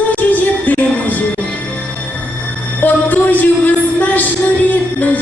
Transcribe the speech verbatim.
Отою безмежно рідною.